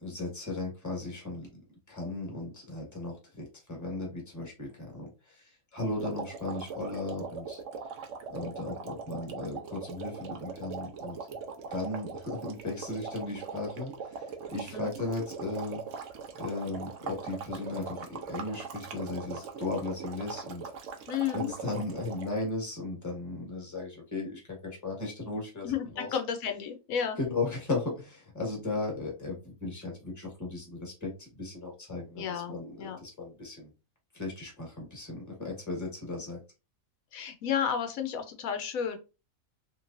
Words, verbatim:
Sätze dann quasi schon kann und halt dann auch direkt verwende, wie zum Beispiel, keine Ahnung, Hallo dann auf Spanisch Hola und, und dann auch, ob man äh, kurz um Hilfe bitten kann und dann wechsle ich dann die Sprache. Ich frage dann halt, äh, äh, ob die Person halt auch Englisch spricht, also ich das Du hablas inglés und wenn Mhm. es dann ein Nein ist und dann äh, sage ich, okay, ich kann kein Spanisch, dann hole ich mir das Handy Dann raus. kommt das Handy. Ja. Genau, genau. Also da äh, äh, will ich halt wirklich auch nur diesen Respekt ein bisschen auch zeigen, ne, dass Ja, man, äh, ja. dass man ein bisschen, vielleicht die Sprache ein bisschen, ein, zwei Sätze da sagt. Ja, aber das finde ich auch total schön.